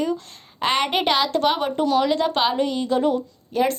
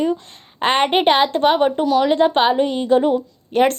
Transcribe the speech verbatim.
audit ಅಥವಾ ಒಟ್ಟು ಮೌಲ್ಯದ ಪಾಲು ಈಗಲೂ ಎರಡು